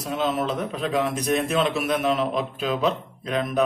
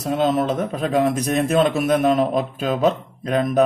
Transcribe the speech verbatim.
ദിവസങ്ങളാണുള്ളത്. പക്ഷെ ഗാന്ധി ജയന്തി നടക്കുന്നത് എന്നാണ് ഒക്ടോബർ രണ്ടാം